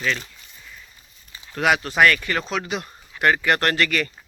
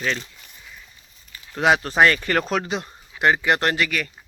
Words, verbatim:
Ready. તો જા તો સાંઈ એક કિલો ખોડી દો તડકે તો એની જગ્યાએ